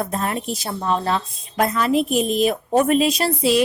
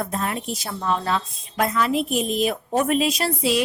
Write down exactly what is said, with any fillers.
धारण की संभावना बढ़ाने के लिए ओव्यूलेशन से